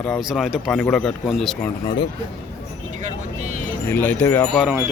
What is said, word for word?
అవసరం అయితే పని కూడా కట్టుకొని చూసుకుంటున్నాడు. వీళ్ళైతే వ్యాపారం అయితే